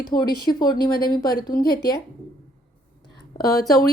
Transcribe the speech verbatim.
थोडीशी फोडणीमध्ये मी परतून घेते आहे. चवळी